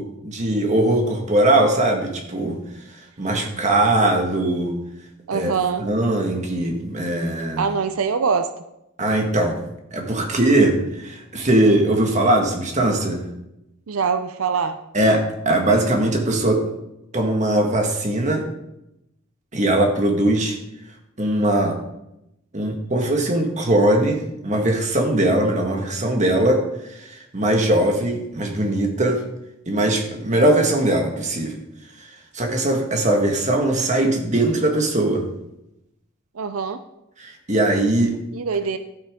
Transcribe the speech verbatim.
de horror corporal, sabe? Tipo, machucado, é, Aham. sangue. é, Ah, não, isso aí eu gosto. Ah, então. É porque você ouviu falar de substância? Já ouvi falar. É, é, basicamente a pessoa toma uma vacina e ela produz uma, um, como se fosse um clone, uma versão dela, melhor, uma versão dela mais jovem, mais bonita e mais, melhor versão dela possível. Só que essa, essa versão não sai de dentro da pessoa. Aham. E aí, Que doideira.